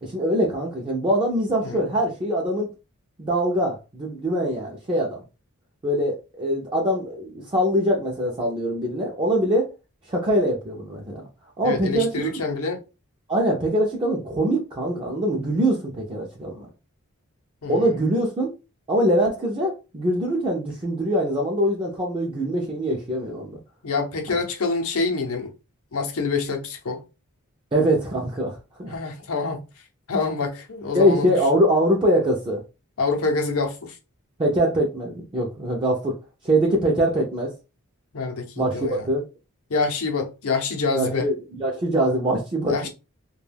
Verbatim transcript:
E şimdi öyle kanka. Yani bu adam mizahşör. Her şeyi adamın dalga, dü dümen yani. Şey adam. Böyle e, adam sallayacak mesela, sallıyorum birine. Ona bile şakayla yapıyor bunu mesela. Ama evet, Peker eleştirirken Açık... bile. Aynen, Peker Açıkalın komik kanka, anladın mı? Gülüyorsun Peker Açıkalın'a. Ona gülüyorsun ama Levent Kırca güldürürken düşündürüyor aynı zamanda. O yüzden tam böyle gülme şeyini yaşayamıyor onda. Ya Peker Açıkalın şey miydi? Maskeli Beşler Psiko. Evet kanka. Tamam. Tamam bak. O şey, zaman şey, Avru Avrupa yakası. Avrupa yakası Gaffur. Peker Pekmez. Yok Gaffur. Şeydeki Peker Pekmez. Neredeki? Vahşi Batı. Yahşi Batı. Yahşi Cazibe. Yahşi, Yahşi Cazibe. Vahşi Batı. Yahşi,